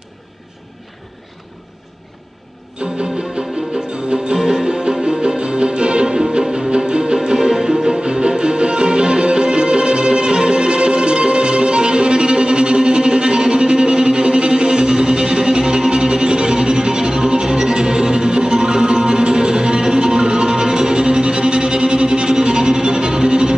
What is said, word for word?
(no speech)